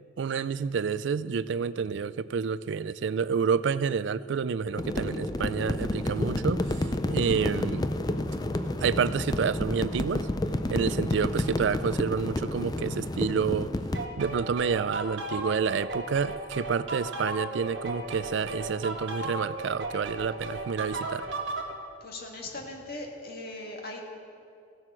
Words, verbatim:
Uno de mis intereses, yo tengo entendido que pues lo que viene siendo Europa en general, pero me imagino que también España aplica mucho. eh, Hay partes que todavía son muy antiguas, en el sentido pues que todavía conservan mucho como que ese estilo de pronto medieval o antiguo de la época. ¿Qué parte de España tiene como que esa, ese acento muy remarcado que valiera la pena como ir a visitar? Pues honestamente, eh, hay